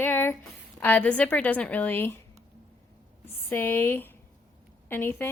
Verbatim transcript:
there. Uh, the zipper doesn't really say anything.